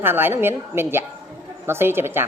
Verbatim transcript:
ทำไรน้องมิ้นเมนอยากมาซีจะไปจับ